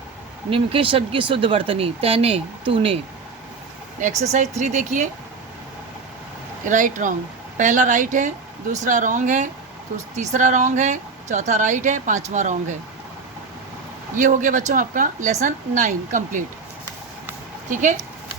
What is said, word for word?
निम्नलिखित शब्द की शुद्ध वर्तनी, तैने, तूने। एक्सरसाइज थ्री देखिए, राइट रॉन्ग। पहला राइट है, दूसरा रॉन्ग है, तो तीसरा रॉन्ग है, चौथा राइट है, पांचवा रॉन्ग है। ये हो गया बच्चों आपका लेसन नाइन कंप्लीट। ठीक है।